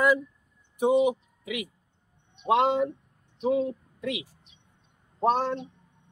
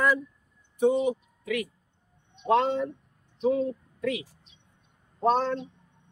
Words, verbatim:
One, two, three. One, two, three. One,